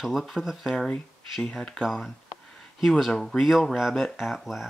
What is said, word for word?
To look for the fairy, she had gone. He was a real rabbit at last.